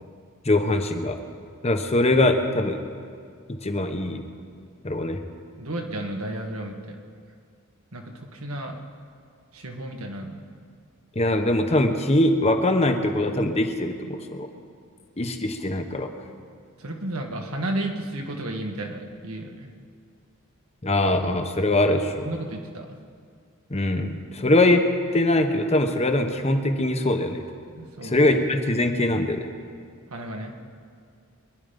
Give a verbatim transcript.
上半身が。だからそれが多分一番いいだろうね。どうやってあのダイアグラムって、なんか特殊な手法みたいなの。いや、でも多分気、わかんないってことは多分できてると思う、その、意識してないから。それこそなんか鼻で息することがいいみたいな言うよね。ああ、それはあるでしょ。そんなこと言ってた。うん。それは言ってないけど、多分それはでも基本的にそうだよね。それが一番自然系なんだよね。鼻がね。